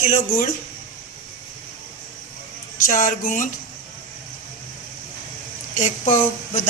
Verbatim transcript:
Kilo गुड़, चार गूंद, एक पाव बादाम।